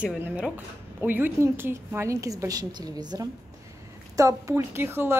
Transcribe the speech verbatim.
Красивый номерок, уютненький, маленький, с большим телевизором. Тапульки, холодильник.